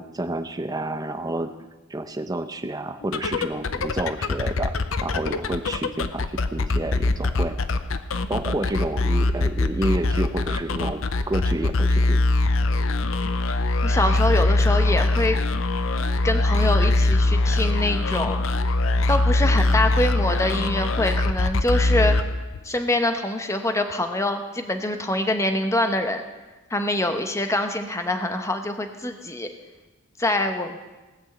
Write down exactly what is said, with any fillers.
交响曲啊，然后这种协奏曲啊，或者是这种独奏之类的，然后也会去经常去听一些演奏会，包括这种音呃音乐剧或者是这种歌剧也会去听。你小时候有的时候也会跟朋友一起去听那种，倒不是很大规模的音乐会，可能就是身边的同学或者朋友，基本就是同一个年龄段的人，他们有一些钢琴弹得很好，就会自己在我